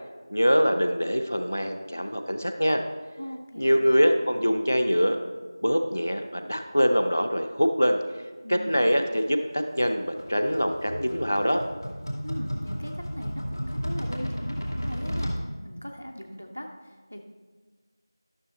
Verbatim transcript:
Nhớ là đừng để phần màng chạm vào cảnh sách nha. Nhiều Ok. người á, còn dùng chai nhựa bóp nhẹ và đặt lên lòng đỏ rồi hút lên. Cách này á, sẽ giúp tách nhanh và tránh lòng trắng dính vào đó. Ừm, thì cái cách này nó cũng khá là quen, mình thấy có thể áp dụng được đó. Thì